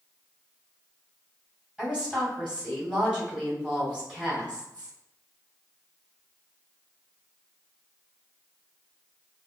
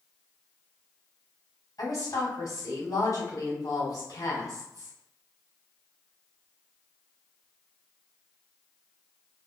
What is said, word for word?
Aristocracy logically involves castes.